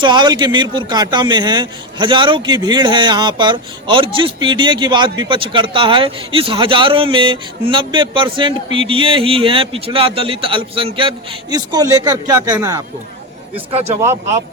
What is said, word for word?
सोहावल के मीरपुर कांटा में है, हजारों की भीड़ है यहाँ पर। और जिस पीडीए की बात विपक्ष करता है, इस हजारों में नब्बे परसेंट पीडीए ही हैं, पिछड़ा, दलित, अल्पसंख्यक। इसको लेकर क्या कहना है आपको? इसका जवाब आप